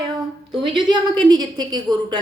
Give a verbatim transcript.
তুমি যদি আমাকে নিজের থেকে গরুটা